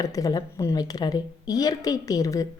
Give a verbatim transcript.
கருத்துக்களை முன்வைக்கிறாரு. இயற்கை தேர்வு